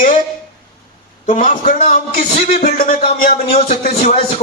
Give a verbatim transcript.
तो माफ करना, हम किसी भी फील्ड में कामयाब नहीं हो सकते सिवाय